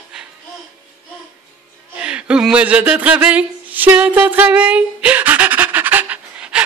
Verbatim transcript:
Moi, je vais t'attraper. Je vais t'attraper.